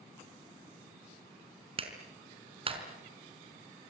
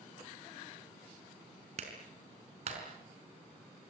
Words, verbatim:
(no speech)